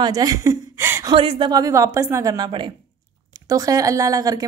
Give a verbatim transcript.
आ जाए और इस दफ़ा भी वापस ना करना पड़े। तो खैर अल्लाह अल्लाह करके